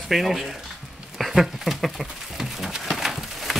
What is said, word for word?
Spanish?